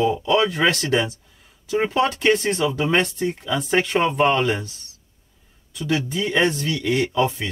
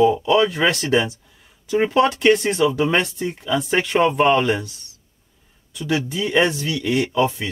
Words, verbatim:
urge residents to report cases of domestic and sexual violence to the D S V A office.